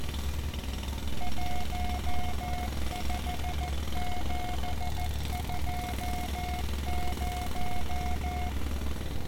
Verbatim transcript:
(no speech)